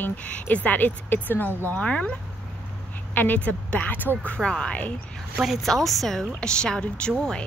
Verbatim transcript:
is that it's it's an alarm and it's a battle cry, but it's also a shout of joy.